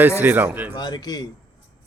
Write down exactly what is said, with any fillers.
జై శ్రీరామ్. వారికి